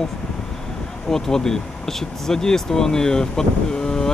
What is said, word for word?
от воды. Значит, задействованы под,